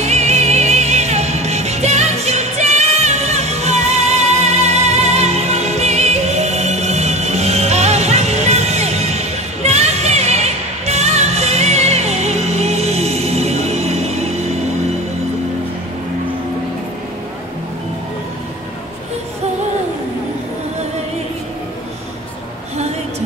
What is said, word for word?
(no speech)